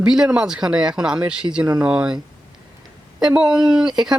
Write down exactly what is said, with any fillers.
বিলের মাঝখানে, এখন আমের সিজনও নয়, এবং এখানে